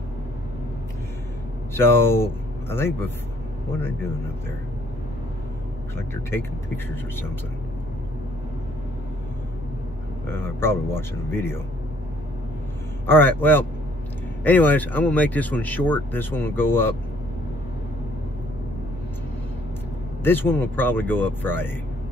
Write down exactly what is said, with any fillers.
So I think, what are they doing up there? Looks like they're taking pictures or something. Uh, they're probably watching a video. All right, well, anyways, I'm gonna make this one short. This one will go up. This one will probably go up Friday.